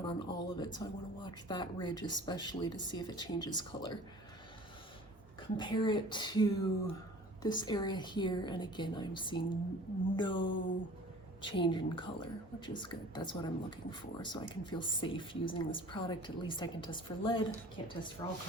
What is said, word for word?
on all of it, so I want to watch that ridge especially to see if it changes color. Compare it to this area here, and again, I'm seeing no change in color, which is good. That's what I'm looking for, so I can feel safe using this product. At least I can test for lead. Can't test for all